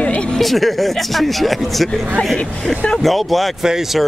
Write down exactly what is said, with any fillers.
No blackface or